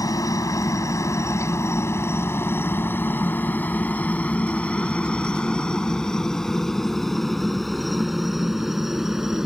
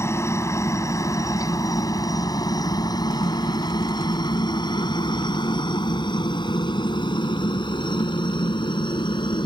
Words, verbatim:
(no speech)